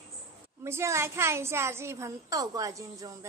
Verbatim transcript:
我们先来看一下这一盆倒挂金钟的